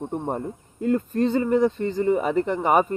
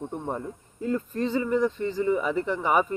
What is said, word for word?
కుటుంబాలు వీళ్ళు ఫీజుల మీద ఫీజులు అధికంగా ఆ